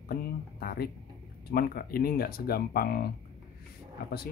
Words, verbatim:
pen tarik, cuman ini nggak segampang apa sih